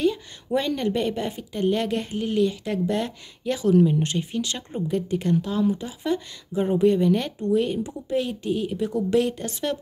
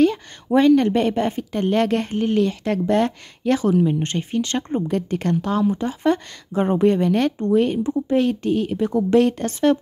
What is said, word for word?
وعندنا الباقي بقى في التلاجة للي يحتاج بقى ياخد منه. شايفين شكله بجد كان طعمه تحفة. جربوه يا بنات، وبكوباية دقيق بكوباية اسفة